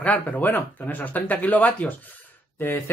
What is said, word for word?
Pero bueno, con esos treinta kilovatios de